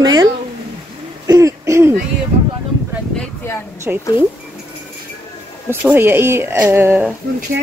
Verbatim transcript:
ميل زي برضه عندهم براندات يعني شايفين. بصوا هي ايه آه